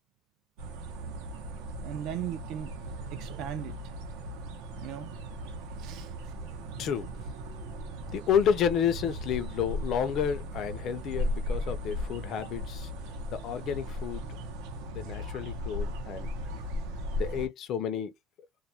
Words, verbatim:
and then you can expand it, you know. True. The older generations live lo- longer and healthier because of their food habits, the organic food they naturally grow, and they ate so many.